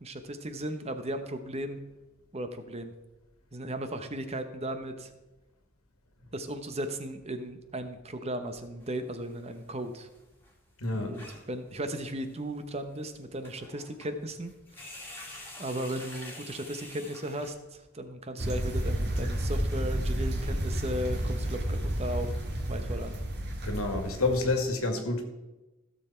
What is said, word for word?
in Statistik sind, aber die haben Problem oder Problem. Die, sind, die haben einfach Schwierigkeiten damit, das umzusetzen in ein Programm, also in, Date, also in einen Code. Ja. Und wenn, ich weiß nicht, wie du dran bist mit deinen Statistikkenntnissen, aber wenn du gute Statistikkenntnisse hast, dann kannst du eigentlich mit deinen Software-Engineering-Kenntnisse, kommst du, glaube ich, da auch weit voran. Genau, ich glaube, es lässt sich ganz gut